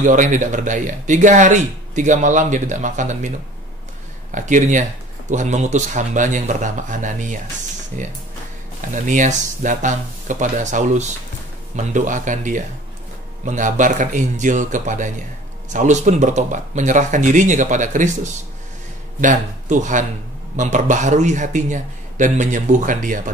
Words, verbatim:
bagi orang yang tidak berdaya. Tiga hari, tiga malam dia tidak makan dan minum. Akhirnya Tuhan mengutus hambanya yang bernama Ananias. Ya. Ananias datang kepada Saulus, mendoakan dia, mengabarkan Injil kepadanya. Saulus pun bertobat, menyerahkan dirinya kepada Kristus, dan Tuhan memperbaharui hatinya dan menyembuhkan dia.